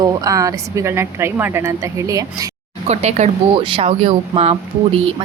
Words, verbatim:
ರೆಸಿಪಿಗಳನ್ನ try ಮಾಡೋಣ ಅಂತ ಹೇಳಿ ಕೊಟ್ಟೆ ಕಡುಬು, ಶಾವಿಗೆ ಉಪ್ಮಾ, ಪೂರಿ